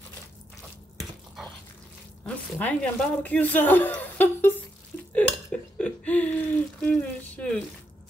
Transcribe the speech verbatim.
I ain't got barbecue sauce. Oh, shit.